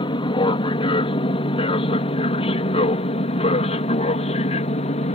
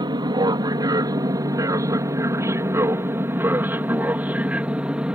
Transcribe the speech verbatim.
or we just ask that every seatbelt fasten while seated.